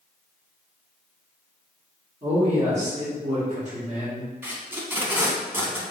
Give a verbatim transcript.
Oh, yes, it would, countryman.